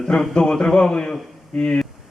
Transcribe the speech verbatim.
довготривалою і